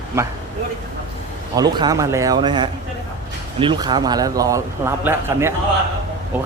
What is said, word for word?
มาอ๋อลูกค้ามาแล้วนะฮะอันนี้ลูกค้ามาแล้วรอรับแล้วคันนี้